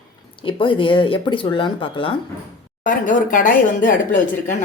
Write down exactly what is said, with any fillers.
இப்போ இது எப்படி சொல்லலான்னு பார்க்கலாம். பாருங்கள், ஒரு கடாயை வந்து அடுப்பில் வச்சுருக்கேன்.